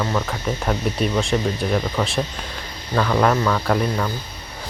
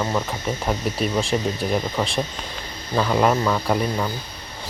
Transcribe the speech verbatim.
নম্বর খাটে থাকবি তুই বসে, বীর্য যাবে খসে, না হলা মা কালীর নাম